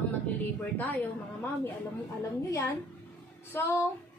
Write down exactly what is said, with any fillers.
Mag-deliver tayo, mga mami, alam alam niyo yan. So,